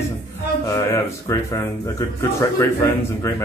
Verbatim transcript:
Uh, yeah, it was great friend, uh, good, good, great friends and great.